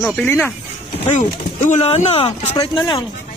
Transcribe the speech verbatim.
No, pili na. Ay, ay wala na. Sprite na lang.